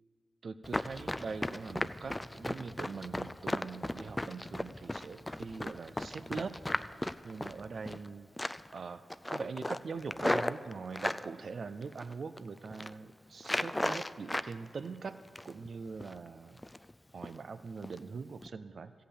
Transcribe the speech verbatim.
Tôi tôi thấy đây cũng là một cách giống như tụi mình tụi mình đi học bình thường thì sẽ đi gọi là xếp lớp, nhưng mà ở đây ờ, có vẻ như cách giáo dục ở nước ngoài, đặc cụ thể là nước Anh Quốc, người ta xếp lớp dựa trên tính cách cũng như là hoài bão cũng như định hướng của học sinh phải.